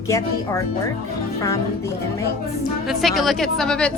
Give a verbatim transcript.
get the artwork from the inmates. Let's take um, a look at some of it.